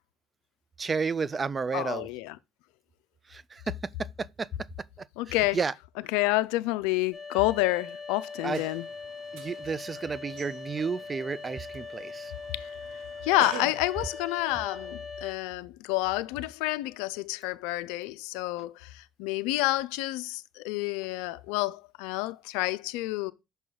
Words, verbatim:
Cherry with Oh amaretto. yeah. Okay. Yeah, Okay, I'll definitely go there often I then. you, this is gonna be your new favorite ice cream place. Yeah, I, I was gonna um, um, go out with a friend because it's her birthday. So maybe I'll just, uh, well, I'll try to.